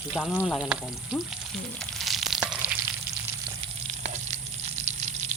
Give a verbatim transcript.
জ্বালানো লাগে না কম। হুম